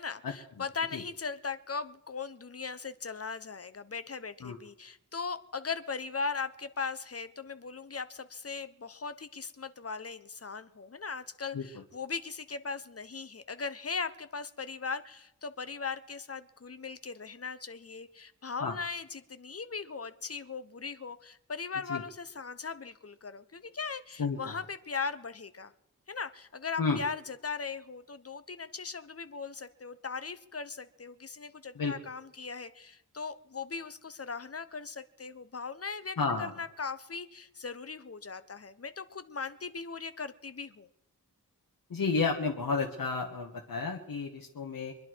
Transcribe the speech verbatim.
ना? अच्छा, पता जी। नहीं चलता कब कौन दुनिया से चला जाएगा बैठे-बैठे हुँ, भी। तो अगर परिवार आपके पास है तो मैं बोलूँगी आप सबसे बहुत ही किस्मत वाले इंसान हो, है ना? आजकल बिल्कुल। वो भी किसी के पास नहीं है। अगर है आपके पास परिवार तो परिवार के साथ घुल-मिल के रहना चाहिए। हाँ, भावनाएँ जितनी भी हो, अच्छी हो, बुरी हो, परिवार वालों जी, से साझा बिल्कुल करो क्योंकि क्या है सही वहाँ कहा। पे प्यार बढ़ेगा, है ना? अगर आप हुँ, प्यार जता रहे हो तो दो तीन अच्छे शब्द भी बोल सकते हो, तारीफ़ कर सकते हो, किसी ने कुछ अच्छा बिल्कुल। काम किया है, तो वो भी उसको सराहना कर सकते हो। भावनाएँ व्यक्त करना हाँ, काफ़ी ज़रूरी हो जाता है। मैं तो खुद मानती भी हूँ और ये करती भी हूँ। जी, ये आपने बहुत अच्छा अ, बताया कि रिश्तों में